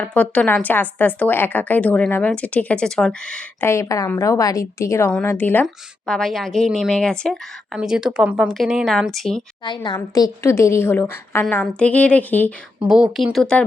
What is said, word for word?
তারপর তো নামছে আস্তে আস্তে, ও একা একাই ধরে নামে। আমি বলছি ঠিক আছে চল। তাই এবার আমরাও বাড়ির দিকে রওনা দিলাম। বাবাই আগেই নেমে গেছে। আমি যেহেতু পমপমকে নিয়ে নামছি তাই নামতে একটু দেরি হলো। আর নামতে গিয়ে দেখি বউ কিন্তু তার